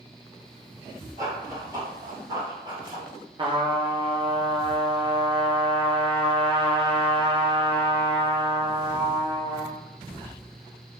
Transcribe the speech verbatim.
(no speech)